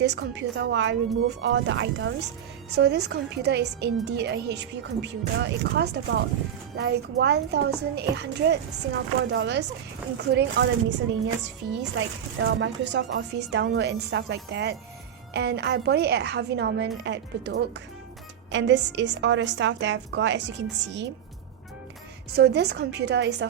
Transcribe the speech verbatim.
this computer while I remove all the items. So this computer is indeed a H P computer. It cost about like one thousand eight hundred Singapore dollars, including all the miscellaneous fees like the Microsoft Office download and stuff like that. And I bought it at Harvey Norman at Bedok. And this is all the stuff that I've got, as you can see. So this computer is the